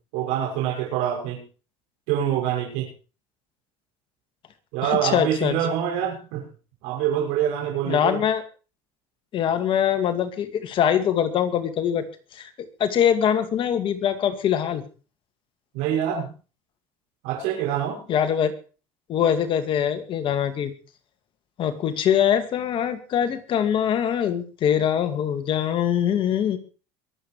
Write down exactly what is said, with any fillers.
वो गाना सुना के थोड़ा अपनी ट्यून वो गाने की। यार अच्छा आप भी अच्छा सिंगर अच्छा। हो यार, आप भी बहुत बढ़िया गाने बोल लेते यार हो। मैं यार मैं मतलब कि ट्राई तो करता हूँ कभी कभी बट अच्छा एक गाना सुना है वो बी प्राक का फिलहाल। नहीं यार, अच्छे के गाना हो। यार वह वो ऐसे कैसे है ये गाना की हाँ, कुछ ऐसा कर कमाल तेरा हो जाऊं